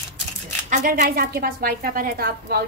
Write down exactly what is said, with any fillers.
अगर गाइस आपके पास white paper है तो आप